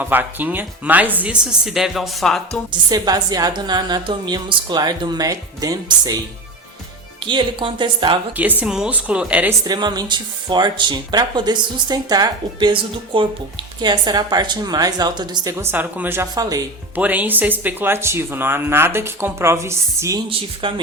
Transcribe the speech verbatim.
uma vaquinha, mas isso se deve ao fato de ser baseado na anatomia muscular do Matt Dempsey, que ele contestava que esse músculo era extremamente forte para poder sustentar o peso do corpo, que essa era a parte mais alta do estegossauro, como eu já falei. Porém, isso é especulativo, não há nada que comprove cientificamente.